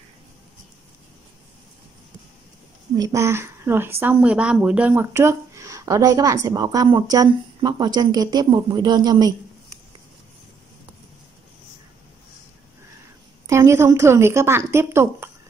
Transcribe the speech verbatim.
mười ba. Rồi xong mười ba mũi đơn ngoặc trước. Ở đây các bạn sẽ bỏ qua một chân, móc vào chân kế tiếp một mũi đơn cho mình. Theo như thông thường thì các bạn tiếp tục